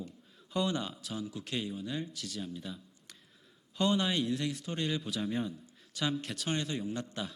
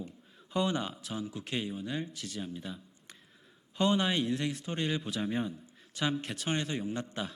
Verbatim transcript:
허은하 전 국회의원을 지지합니다. 허은하의 인생 스토리를 보자면 참 개천에서 용났다